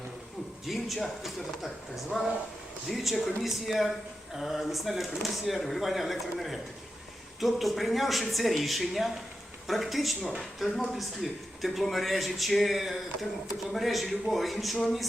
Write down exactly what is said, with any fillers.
ну, діюча, так, так звана, діюча комісія, Національна комісія регулювання електроенергетики. Тобто, прийнявши це рішення, практично тернопільські тепломережі чи тепломережі любого іншого міста